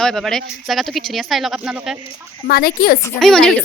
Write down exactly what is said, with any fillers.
হয় বাবাৰে জায়গাটো কি ধুনীয়া চাই লওক আপোনালোকে মানে কি হৈছে আমি মন্দিৰ